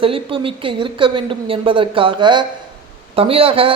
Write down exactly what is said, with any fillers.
செழிப்புமிக்க இருக்க வேண்டும் என்பதற்காக தமிழக